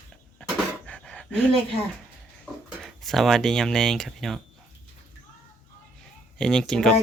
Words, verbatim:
นี่เลยค่ะสวัสดียามแรงครับพี่น้องเห็นยังกินกับ